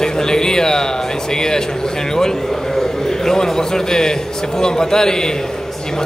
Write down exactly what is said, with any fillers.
Hay una alegría, enseguida ellos buscan el gol, pero bueno, por suerte se pudo empatar y